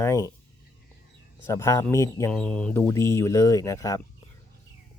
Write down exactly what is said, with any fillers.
สภาพมีดยังดูดีอยู่เลยนะครับ